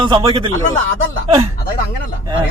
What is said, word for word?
സംഭവിക്കത്തില്ല. അതല്ല, അതായത് അങ്ങനല്ല.